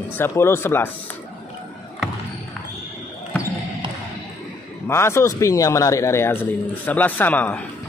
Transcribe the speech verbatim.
sepuluh sebelas. Masuk spin yang menarik dari Azlin. sebelas sama.